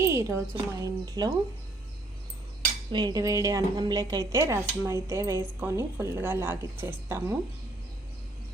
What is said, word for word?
ఈరోజు మా ఇంట్లో వేడి వేడి అన్నంలోకైతే రసం అయితే వేసుకొని ఫుల్గా లాగిచ్చేస్తాము.